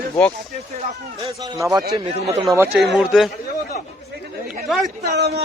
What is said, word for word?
Box নামাচ্ছে, machine মতো নামাচ্ছে এই মুহূর্তে।